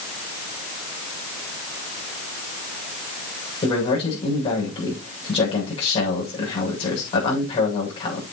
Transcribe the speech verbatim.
They reverted invariably to gigantic shells and howitzers of unparalleled caliber.